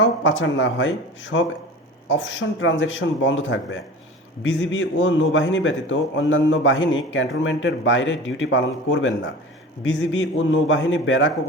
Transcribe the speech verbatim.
পাচার না হয় সব অপশন ট্রানজ্যাকশন বন্ধ থাকবে। বিজিবি ও নৌবাহিনী ব্যতীত অন্যান্য বাহিনী ক্যান্টনমেন্টের বাইরে ডিউটি পালন করবেন না। বিজিবি ও নৌবাহিনী ব্যারাক